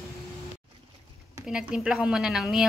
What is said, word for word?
Pinagtimpla ko muna ng milk.